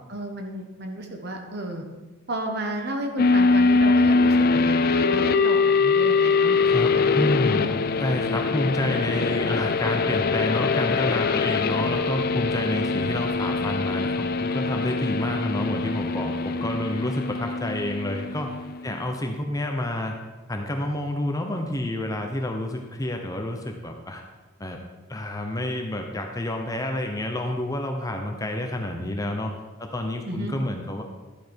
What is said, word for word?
เออ มัน มันรู้สึกว่า เออ พอมาเล่าให้คุณฟังตอนนี้ เราก็ยังรู้สึกว่า ยังดีที่เราผ่านมาได้ยังไงเนาะ ครับ อืม ใช่ครับ ภูมิใจใน อ่า การเปลี่ยนแปลงเนาะ การพัฒนาตัวเองเนาะ แล้วก็ภูมิใจในสิ่งที่เราฝ่าฟันมานะครับ คุณก็ทำได้ดีมากอะเนาะ เหมือนที่ผมบอก ผมก็เลยรู้สึกประทับใจเองเลย ก็เนี่ยเอาสิ่งพวกเนี้ยมา หันกลับมามองดูเนาะ บางทีเวลาที่เรารู้สึกเครียด หรือว่ารู้สึกแบบ อะ แบบ อ่า ไม่แบบอยากจะยอมแพ้ อะไรอย่างเงี้ย ลองดูว่าเราผ่านมาไกลได้ขนาดนี้แล้วเนาะ แล้วตอนนี้คอือุฮึ ณก็เหมือนกับว่า